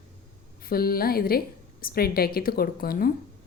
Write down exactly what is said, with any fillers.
ಫುಲ್ಲ ಇದ್ರೆ ಸ್ಪ್ರೆಡ್ ಆಕಿತ್ತು ಕೊಡ್ಕೊನು